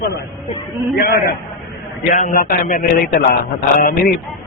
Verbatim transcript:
Ya ada. Yang apa M R related lah, uh, mirip